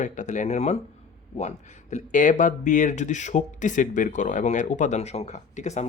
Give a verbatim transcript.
একটা, তাহলে এন এর মান ওয়ান। তাহলে এ বাদ বি এর যদি শক্তি সেট বের করো এবং এর উপাদান সংখ্যা, ঠিক আছে,